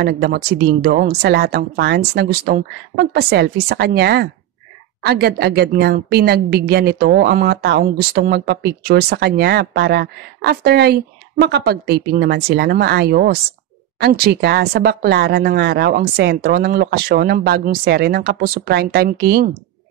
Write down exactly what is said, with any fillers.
Nagdamot si Ding Dong sa lahat ng fans na gustong magpa-selfie sa kanya. Agad-agad ngang pinagbigyan nito ang mga taong gustong magpa-picture sa kanya para after ay makapag-taping naman sila ng maayos. Ang chika sa Baclaran ng araw ang sentro ng lokasyon ng bagong serye ng Kapuso Primetime King.